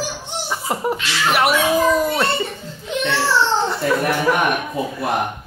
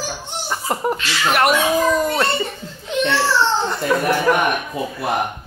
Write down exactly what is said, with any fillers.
แต่แต่เวลาถ้าหกกว่า